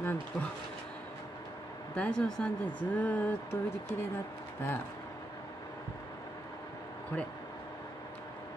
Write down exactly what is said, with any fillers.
なんとダイソーさんでずーっと売り切れだったこれ